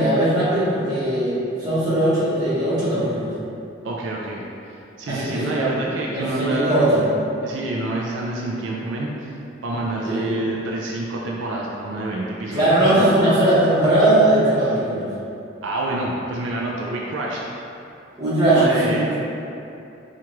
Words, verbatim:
Realmente eh, son solo ocho, de, de ocho capítulos. Ok, ok. Sí, sí, Así sí, que no, y sí, ahorita que, que uno entonces se anda, dedica ocho. sí, uno a veces anda sin tiempo, men, para Sí. mandarse tres, cinco temporadas para una de veinte Claro, episodios. no, esta es una sola temporada de ocho capítulos. Ah, bueno, pues me la anoto. We Crashed. We La Trash, de sí.